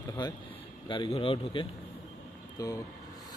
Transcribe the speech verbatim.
হয়, গাড়ি ঘোড়াও ঢোকে। তো